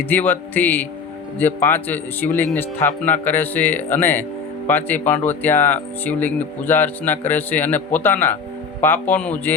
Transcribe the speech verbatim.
વિધિવતથી જે પાંચ શિવલિંગની સ્થાપના કરે છે અને પાંચેય પાંડવો ત્યાં શિવલિંગની પૂજા અર્ચના કરે છે અને પોતાના પાપોનું જે